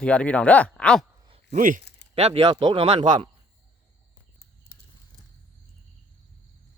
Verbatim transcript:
เถื่อนพี่น้องเด้อเอาลุยแป๊บเดียวตกน้ำมันพร้อม